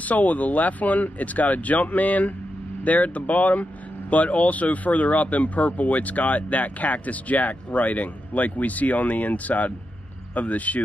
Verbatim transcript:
sole of the left one, it's got a Jumpman there at the bottom, but also further up in purple, it's got that Cactus Jack writing like we see on the inside of the shoe.